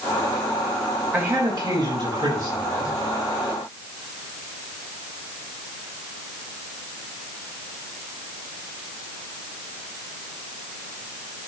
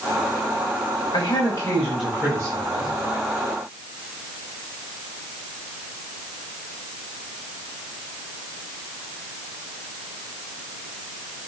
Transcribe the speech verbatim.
I had occasion to criticize.